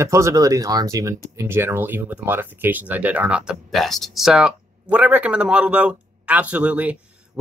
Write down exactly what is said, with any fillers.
Posability in arms, even in general, even with the modifications I did, are not the best. So, would I recommend the model, though? Absolutely.